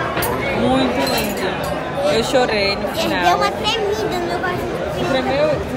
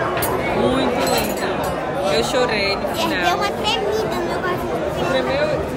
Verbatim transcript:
Muito linda. Eu chorei no final. Deu uma tremida, meu barriga. Tremeu?